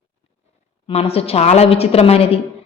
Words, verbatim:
మనసు చాలా విచిత్రమైనది.